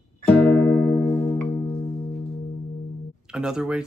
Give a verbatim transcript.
Another way